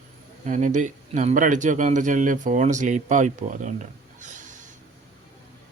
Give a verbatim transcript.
ഞാനിത് നമ്പർ അടിച്ച് വെക്കാമെന്ന് വെച്ചാൽ ഫോൺ സ്ലീപ്പായിപ്പോവും, അതുകൊണ്ടാണ്.